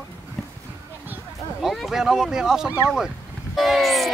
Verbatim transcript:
Probeer nou wat meer afstand te houden.